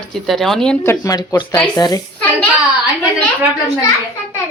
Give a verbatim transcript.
ಮಾಡ್ತಿದ್ದಾರೆ, onion cut ಮಾಡಿ ಕೊಡ್ತಾ ಇದ್ದಾರೆ.